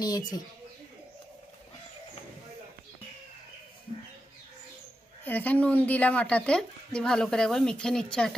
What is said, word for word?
নিয়েছি। এখানে নুন দিলাম আটাতে, দিয়ে ভালো করে একবার মেখে নিচ্ছে আটা।